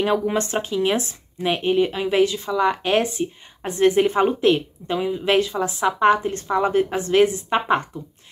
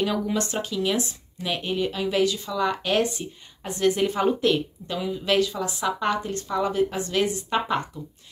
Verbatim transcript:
Tem algumas troquinhas, né? Ele, ao invés de falar S, às vezes ele fala o T. Então, ao invés de falar sapato, eles falam, às vezes, sapato.